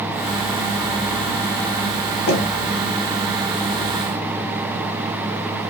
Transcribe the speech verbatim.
(no speech)